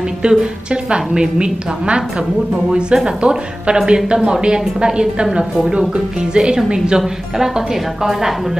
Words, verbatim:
hai mươi tư, chất vải mềm mịn thoáng mát, thấm hút mồ hôi rất là tốt. Và đặc biệt tông màu đen thì các bạn yên tâm là phối đồ cực kỳ dễ cho mình rồi. Các bạn có thể là coi lại một lần